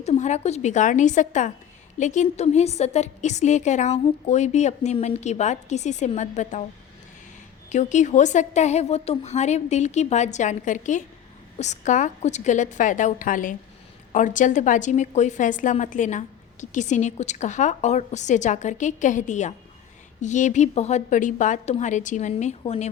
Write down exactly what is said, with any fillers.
तुम्हारा कुछ बिगाड़ नहीं सकता, लेकिन तुम्हें सतर्क इसलिए कह रहा हूँ, कोई भी अपने मन की बात किसी से मत बताओ, क्योंकि हो सकता है वो तुम्हारे दिल की बात जान करके उसका कुछ गलत फ़ायदा उठा लें। और जल्दबाजी में कोई फ़ैसला मत लेना कि किसी ने कुछ कहा और उससे जा कर के कह दिया। ये भी बहुत बड़ी बात तुम्हारे जीवन में होने